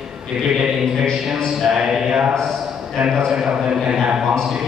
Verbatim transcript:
Repeated infections, diarrhea, ten percent of them can have constipation.